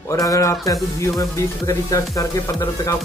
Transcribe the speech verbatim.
और अगर आप चाहे तो जियो में बीस रुपए का रिचार्ज करके पंद्रह रुपए का